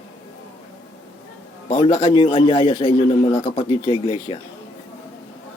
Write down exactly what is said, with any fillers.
Paunlakan nyo yung anyaya sa inyo ng mga kapatid sa iglesia.